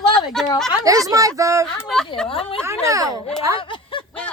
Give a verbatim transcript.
Love it, girl. I'm There's my vote. I'm with you. I'm with you. I know. Right there.